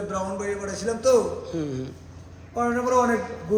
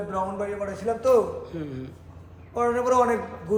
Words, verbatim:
ব্রাহ্মণবাড়ি পড়েছিলাম তো, পড়ানোর পরে অনেক